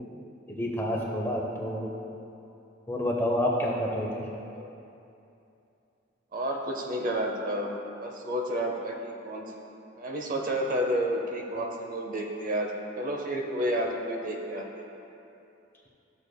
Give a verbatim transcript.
यदि था थोड़ा। तो और बताओ आप क्या कर रहे थे? और कुछ नहीं कर रहा था, बस सोच रहा था कि कौन सी। मैं भी सोच रहा था तो, कि कौन सी मूवी देखते हैं आज। चलो फिर कोई आज मूवी देख के आते हैं।